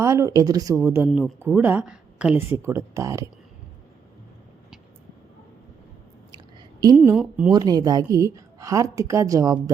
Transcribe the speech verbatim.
ಸವಾಲು ಎದುರಿಸುವುದನ್ನು ಕೂಡ ಕಲಿಸಿಕೊಡುತ್ತಾರೆ. ಇನ್ನು ಮೂರನೆಯದಾಗಿ ಆರ್ಥಿಕ ಜವಾಬ್ದಾರಿ